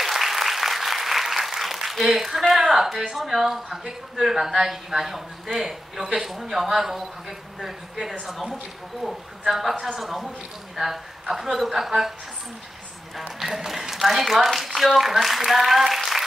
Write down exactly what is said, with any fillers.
예, 카메라 앞에 서면 관객분들 만날 일이 많이 없는데 이렇게 좋은 영화로 관객분들 뵙게 돼서 너무 기쁘고 극장 꽉 차서 너무 기쁩니다. 앞으로도 꽉꽉 찼으면 좋겠습니다. 많이 도와주십시오. 고맙습니다.